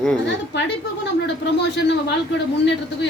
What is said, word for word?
அதாவது படிப்புக்கும் நம்மளோட ப்ரமோஷன் நம்ம வாழ்க்கையோட முன்னேற்றத்துக்கும்